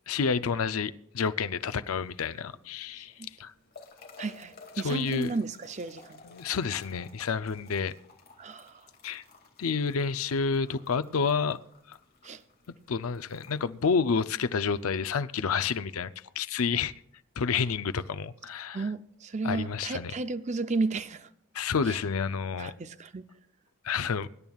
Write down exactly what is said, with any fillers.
試合と同じ条件で戦うみたいな、はいはい、そういうに、さんぷんなんですか、試合時間。そうですね、に、さんぷんでっていう練習とか、あとはあと何ですかね、なんか防具をつけた状態でさんキロ走るみたいな結構きついトレーニングとかもそれありはました体、体ね。力づけみたいなそうですね、あの、ですかね。あの